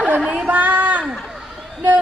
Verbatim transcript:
คืนนี้บ้าง